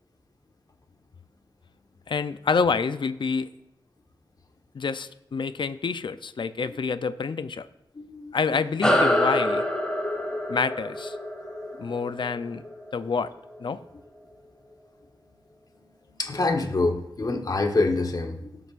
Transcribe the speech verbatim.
And otherwise we'll be just making t-shirts like every other printing shop. I, I believe the why matters more than the what, no? Thanks, bro. Even I felt the same.